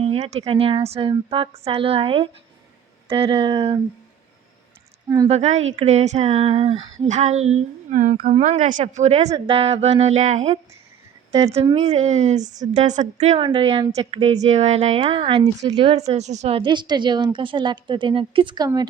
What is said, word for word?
या ठिकाणी हा स्वयंपाक चालू आहे. तर बघा इकडे अशा लाल खमंग अशा पुऱ्यासुद्धा बनवल्या आहेत. तर तुम्ही सुद्धा सगळे मंडळी आमच्याकडे जेवायला या आणि चुलीवरचं असं स्वादिष्ट जेवण कसं लागतं ते नक्कीच कमेंट